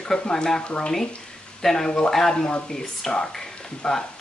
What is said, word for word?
cook my macaroni, then I will add more beef stock. But